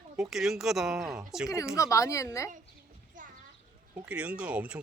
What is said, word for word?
코끼리 응가다. 코끼리 응가 많이 했네? 코끼리 응가가 엄청